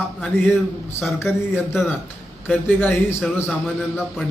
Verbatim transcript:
आणि हे सरकारी यंत्रणा करते का ही सर्वसामान्यांना पड